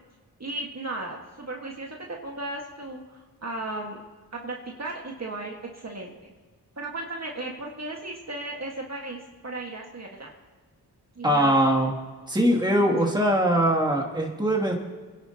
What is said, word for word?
Y nada, súper juicioso que te pongas tú a, a practicar y te va a ir excelente. Pero cuéntame, eh, ¿por qué decidiste ese país para ir a estudiar allá? Y nada. Ah, sí, eu, o sea, estuve